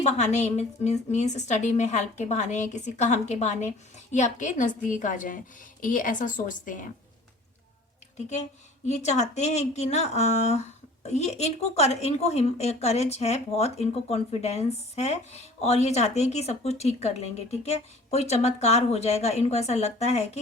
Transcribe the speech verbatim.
बहाने means study में help के बहाने, किसी काम के बहाने ये आपके नज़दीक आ जाएं, ये ऐसा सोचते हैं। ठीक है, ये चाहते हैं कि ना आ, ये इनको कर इनको करेज है बहुत, इनको कॉन्फिडेंस है और ये चाहते हैं कि सब कुछ ठीक कर लेंगे। ठीक है, कोई चमत्कार हो जाएगा, इनको ऐसा लगता है कि